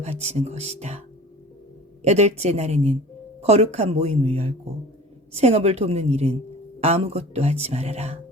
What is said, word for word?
바치는 것이다. 여덟째 날에는 거룩한 모임을 열고 생업을 돕는 일은 아무것도 하지 말아라.